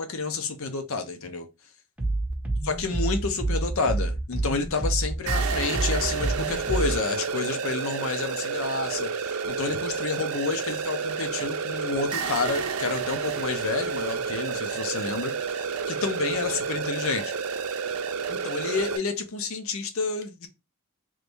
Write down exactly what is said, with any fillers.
uma criança superdotada, entendeu? Só que muito superdotada. Então ele tava sempre na frente e acima de qualquer coisa. As coisas pra ele normais eram sem graça. Então ele construía robôs que ele ficava competindo com um outro cara, que era até um pouco mais velho, maior que ele, não sei se você lembra, que também era super inteligente. Então ele, ele é tipo um cientista